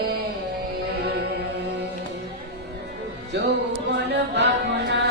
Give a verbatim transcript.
যৌবন ভাবনা